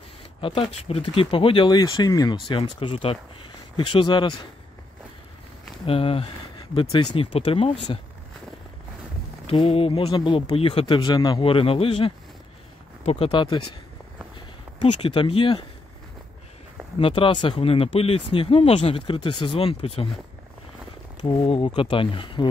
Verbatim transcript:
А так, при такій погоді, але є ще й мінус, я вам скажу так. Якщо зараз е, би цей сніг потримався, то можна було б поїхати вже на гори на лижі, покататись. Пушки там є, на трасах вони напилюють сніг, ну можна відкрити сезон по цьому, по катанню.